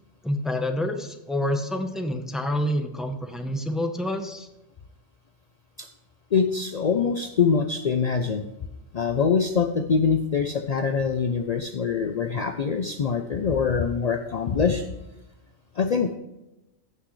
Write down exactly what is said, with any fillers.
Competitors or something entirely incomprehensible to us? It's almost too much to imagine. I've always thought that even if there's a parallel universe where we're happier, smarter, or more accomplished, I think